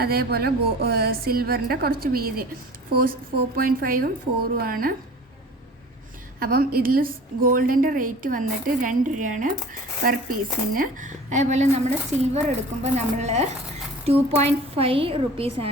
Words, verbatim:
അതേപോലെ ഗോ സിൽവറിൻ്റെ കുറച്ച് വീതി ഫോർ ഫോർ പോയിൻറ്റ് ഫൈവും ഫോറും ആണ്. അപ്പം ഇതിൽ ഗോൾഡിൻ്റെ റേറ്റ് വന്നിട്ട് രണ്ട് രൂപയാണ് പെർ പീസിന്. അതേപോലെ നമ്മുടെ സിൽവർ എടുക്കുമ്പോൾ നമ്മൾ ടു പോയിൻറ്റ് ഫൈവ് റുപ്പീസാണ്